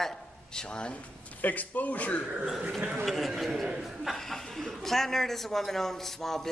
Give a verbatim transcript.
Sean? Exposure. Plant Nerd is a woman-owned small business.